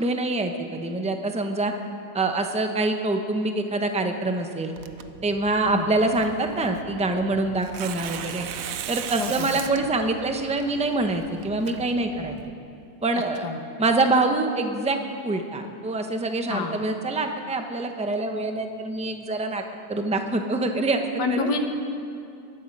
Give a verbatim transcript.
पुढे नाही यायचे कधी. म्हणजे आता समजा अ, असं काही कौटुंबिक एखादा कार्यक्रम असेल, तेव्हा आपल्याला सांगतात ना, की गाणं म्हणून दाखव ना वगैरे. तर हां, तसं मला हां. कोणी सांगितल्याशिवाय मी नाही म्हणायचे किंवा मी काही नाही करायचे. पण अच्छा. माझा भाऊ एक्झॅक्ट उलटा. तो असे सगळे शांत हां. बस "चला आता काय आपल्याला करायला वेळ नाही, तर मी एक जरा नाटक करून दाखवतो" वगैरे असं पण करून तुम्ही